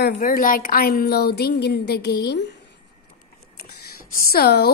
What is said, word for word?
server, like I'm loading in the game. So